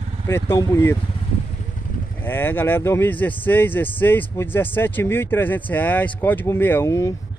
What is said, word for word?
Pretão bonito. É, galera, dois mil e dezesseis, dezesseis por dezessete mil e trezentos reais, código sessenta e um.